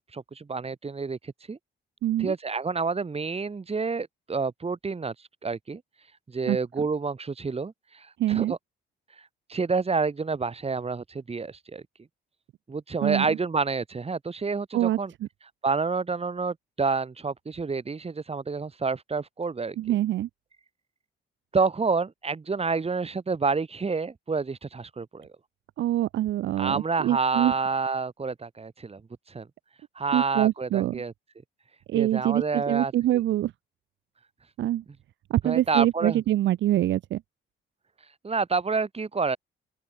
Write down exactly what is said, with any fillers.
সবকিছু বানিয়ে-টেনিয়ে রেখেছি। ঠিক হুম। আছে? এখন আমাদের মেইন যে আ প্রোটিন আছ আরকি যে আচ্ছা। গরু মাংস ছিল। হ্যাঁ, তো হ্যাঁ। সেটা হচ্ছে আরেকজনের বাসায় আমরা হচ্ছে দিয়ে আসছি আরকি। বুঝছো? মানে আ আরেকজন বানিয়েছে। হ্যাঁ? তো সে হচ্ছে ও যখন আচ্ছা। বানানো-টানানো ডান সবকিছু রেডি সে জাস্ট আমাদেরকে এখন সার্ভ-টার্ভ করবে আরকি। হ্যাঁ, হ্যাঁ। তখন একজন আরেকজনের সাথে বাড়ি খেয়ে পুরা জিনিসটা ঠাস করে পড়ে গেল। ও আল্লাহ! আমরা কি হা কষ্ট। করে তাকায়া ছিলাম। বুঝছেন? হা কি করে কষ্ট। তাকিয়ে আছি। ঠিক এই আছে? আমাদের জিনিসটা যে আর আমি আজকে কিভাবে বলব? আ ভাই আপনাদের সেরি তারপরে পার্টিটাই মাটি হয়ে গেছে। না তারপরে আর কি করার?